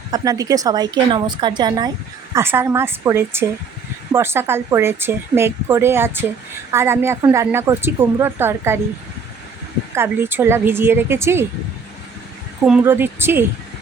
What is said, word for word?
আপনাদেরকে সবাইকে নমস্কার জানাই। আষাঢ় মাস পড়েছে, বর্ষাকাল পড়েছে, মেঘ করে আছে। আর আমি এখন রান্না করছি কুমড়োর তরকারি। কাবলি ছোলা ভিজিয়ে রেখেছি, কুমড়ো দিচ্ছি,